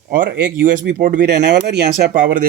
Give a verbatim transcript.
और एक USB port भी रहने वाला है और यहाँ से आप पावर दे